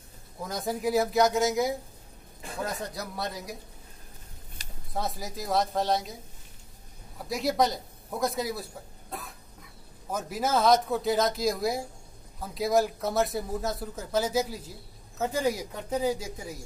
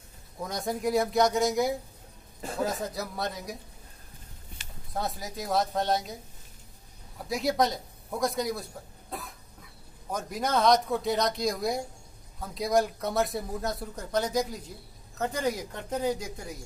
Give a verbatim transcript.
कोणासन के लिए हम क्या करेंगे, थोड़ा सा जंप मारेंगे, सांस लेते हुए हाथ फैलाएंगे। अब देखिए, पहले फोकस करिए मुझ पर, और बिना हाथ को टेढ़ा किए हुए हम केवल कमर से मुड़ना शुरू करें। पहले देख लीजिए, करते रहिए करते रहिए देखते रहिए।